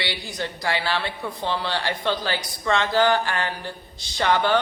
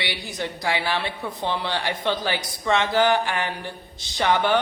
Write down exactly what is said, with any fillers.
He's a dynamic performer. I felt like Spraga and Shaba